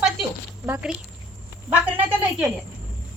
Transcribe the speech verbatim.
पत्ती भाकरी भाकरी नाही तर लय केल्या